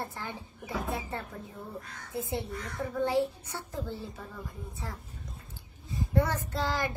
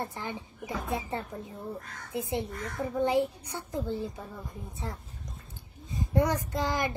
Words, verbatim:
चाड एउटा जात्रा पनि हो, त्यसैले यो पर्वलाई सत्य बोल्ने पर्व भनिन्छ। नमस्कार।